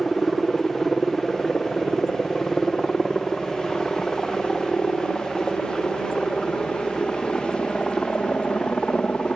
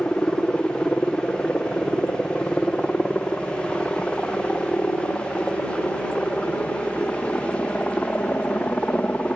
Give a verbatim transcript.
(no speech)